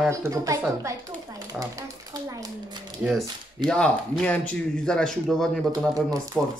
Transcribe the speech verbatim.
Jak tego postawić. Tutaj, tutaj, tutaj. Teraz kolejny. Jest. Ja nie wiem, czy zaraz się udowodnię, bo to na pewno sport